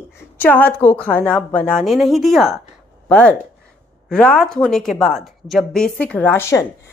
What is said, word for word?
चाहत को खाना बनाने नहीं दिया, पर रात होने के बाद जब बेसिक राशन